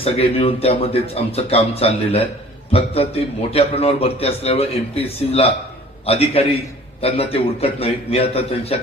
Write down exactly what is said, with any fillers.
सगळे मिळून त्यामध्येच आमचं काम चाललेलं आहे. फक्त ते मोठ्या प्रमाणावर भरती असल्यामुळे एमपीएससीला अधिकारी त्यांना ते उरकत नाही. मी आता त्यांच्या